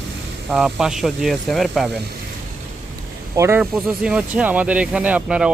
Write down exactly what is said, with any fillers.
পাঁচশো জিএসএম এর পাবেন। অর্ডার প্রসেসিং হচ্ছে আমাদের এখানে আপনারা